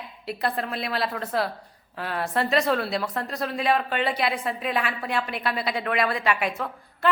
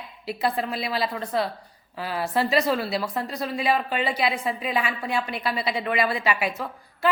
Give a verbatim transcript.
टिक्का sir म्हणले मला थोडंसं संत्रे सोलून दे. मग संत्रे सोलून दिल्यावर कळलं की अरे संत्रे लहानपणी आपण एकामेकाच्या डोळ्यामध्ये टाकायचो.